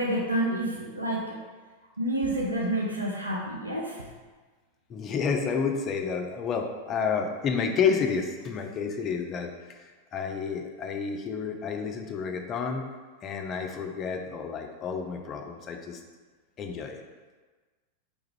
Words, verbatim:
Reggaeton is like music that makes us happy, yes? Yes, I would say that. Well, uh, in my case, it is. In my case, it is that I I hear I listen to reggaeton and I forget all like all of my problems. I just enjoy it.